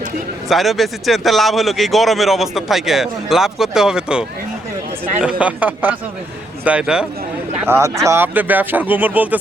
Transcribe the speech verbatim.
চারও বেচছেন, তা লাভ হলো কি গরমের অবস্থা থাকে? লাভ করতে হবে তো, তাই না? আচ্ছা, আপনি ব্যবসার গুমর বলতে